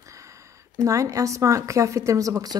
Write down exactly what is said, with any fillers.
Nein, erstmal Kıyafetlerimize bakacağız.